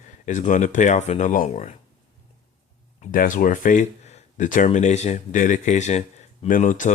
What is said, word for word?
is going to pay off in the long run. That's where faith, determination, dedication, mental toughness,